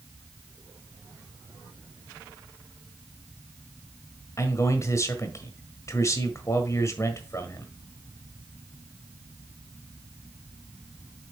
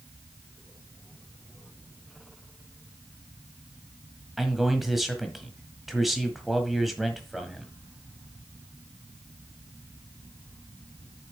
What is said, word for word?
I am going to the Serpent King to receive twelve years' rent from him.